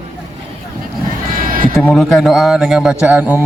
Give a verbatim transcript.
Kita mulakan doa dengan bacaan umum.